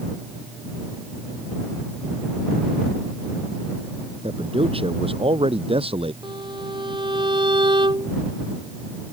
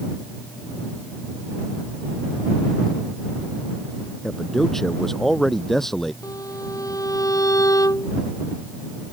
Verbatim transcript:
Cappadocia was already desolate.